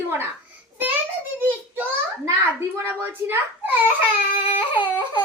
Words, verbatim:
দিব না। দে না দিদি একটু। না দিব না বলছি না।